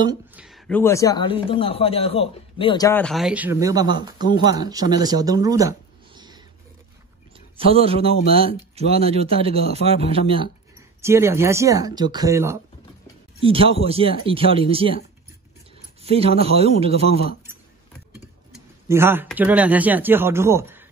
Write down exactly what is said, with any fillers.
灯，如果像 L E D 灯呢坏掉以后没有加热台是没有办法更换上面的小灯珠的。操作的时候呢，我们主要呢就在这个方向盘上面接两条线就可以了，一条火线，一条零线，非常的好用这个方法。你看，就这两条线接好之后，